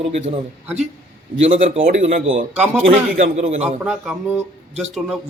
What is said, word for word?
ਕਰੋਗੇ ਉਹਨਾਂ ਦਾ? ਹਾਂਜੀ ਜੀ, ਉਹਨਾਂ ਦਾ ਰਿਕਾਰਡ ਹੀ ਉਹਨਾਂ ਕੋਲ। ਕੰਮ ਆਪਣਾ ਕੀ ਕੰਮ ਕਰੋਗੇ? ਆਪਣਾ ਕੰਮ ਜਸਟ ਉਹਨਾਂ